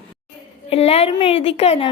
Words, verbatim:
എല്ലാവരും എഴുതിക്കാനോ?